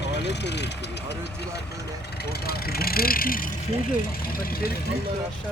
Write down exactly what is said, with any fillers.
Alet de değiştiriyor. Arıcılar böyle oradan. Buradaki şey de aşağı